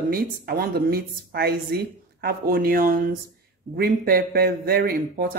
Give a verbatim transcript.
meat. I want the meat spicy. Have onions, green pepper, very important.